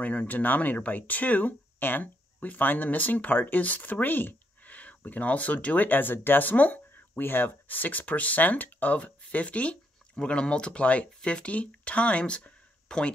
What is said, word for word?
and denominator by two, and we find the missing part is three. We can also do it as a decimal. We have six percent of fifty. We're going to multiply fifty times zero point